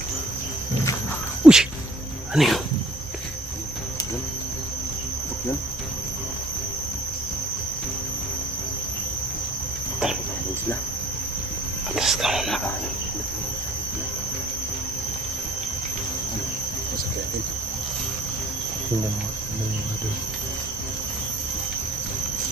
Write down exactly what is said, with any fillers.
Uy! Ano yun? Yan. Ayun sila. Atras ka muna. Masakit natin. Tingnan mo. Tingnan mo.